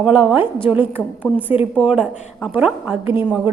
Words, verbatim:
அவ்வளவா ஜொலிக்கும் புன்சிரிப்போட. அப்புறம் அக்னி மகுடம்